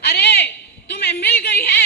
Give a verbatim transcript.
अरे तुम्हें मिल गई है